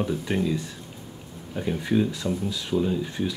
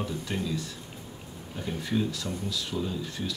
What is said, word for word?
The thing is, I can feel something swollen. It feels